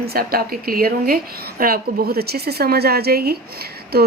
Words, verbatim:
Concept आपके clear होंगे और आपको बहुत अच्छे से समझ आ जाएगी। तो